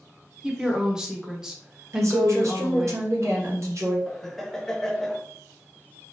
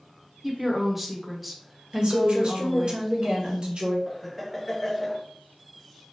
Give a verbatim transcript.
Keep your own secrets and And so go your own Tristram way. returned again unto Joyous